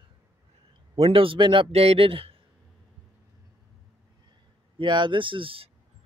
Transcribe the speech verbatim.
Windows been updated. Yeah, this is